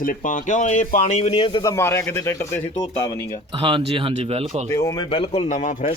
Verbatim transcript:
ਸਲਿੱਪਾਂ ਕਿਉਂ ਇਹ ਪਾਣੀ ਵੀ ਨਹੀਂ ਤੇ ਤਾਂ ਮਾਰਿਆ ਕਿਤੇ ਟਰੈਕਟਰ ਤੇ ਅਸੀਂ ਧੋਤਾ ਵੀ ਨਹੀਂਗਾ। ਹਾਂਜੀ ਹਾਂਜੀ ਬਿਲਕੁਲ ਤੇ ਉਵੇਂ ਬਿਲਕੁਲ ਨਵਾਂ ਫਰੈਸ਼